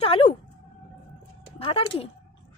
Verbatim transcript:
আলু ভাত আর কি।